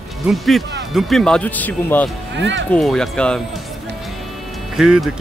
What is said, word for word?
눈빛 눈빛 마주치고 막 웃고 약간 그 느낌.